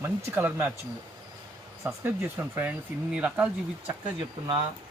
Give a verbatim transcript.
మంచి colour matching. Subscribe చేసుకోండి friends. ఇన్ని రకాలు చూపించి చక్కగా చెప్తున్నా.